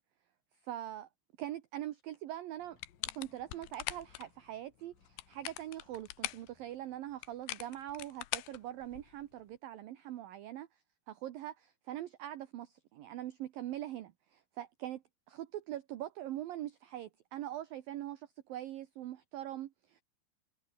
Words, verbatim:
فكانت أنا مشكلتي بقى إن أنا كنت راسمة ساعتها الح في حياتي حاجة تانية خالص، كنت متخيلة إن أنا هاخلّص جامعة وهاسافر برّه منحة، متارجتة على منحة معيّنة هاخدها، فأنا مش قاعدة في مصر، يعني أنا مش مكمّلة هنا. فكانت خطة الارتباط عمومًا مش في حياتي، أنا آه شايفاه إن هو شخص كويس ومحترم